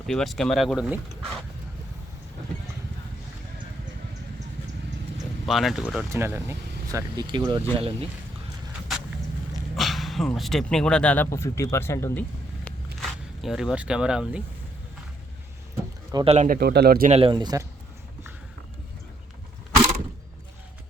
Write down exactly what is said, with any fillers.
Reverse camera కూడా ఉంది. Bonnet కూడా ఒరిజినల్ ఉంది. సారీ డిక్కీ కూడా ఒరిజినల్ ఉంది. స్టెప్ని కూడా దాదాపు ఫిఫ్టీ పర్సెంట్ ఉంది. రివర్స్ కెమెరా ఉంది. టోటల్ అంటే టోటల్ ఒరిజినలే ఉంది సార్.